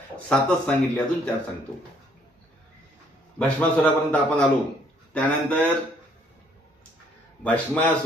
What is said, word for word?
सातच सांगितले, अजून चार सांगतो. भस्मासुरापर्यंत आपण आलो. त्यानंतर भस्मासुर